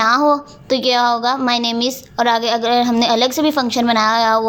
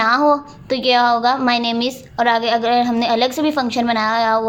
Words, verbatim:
ना हो तो क्या होगा माय नेम इज़, और आगे अगर हमने अलग से भी फंक्शन बनाया हो